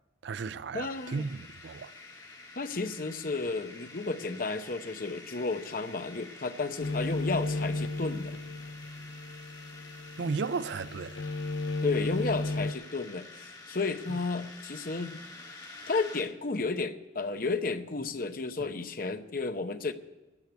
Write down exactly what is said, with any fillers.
它是啥呀？听你说吧。它其实是，如果简单来说就是猪肉汤嘛，用它，但是它用药材去炖的。用药材炖？对，用药材去炖的，所以它其实它的典故有一点呃有一点故事的，就是说以前因为我们这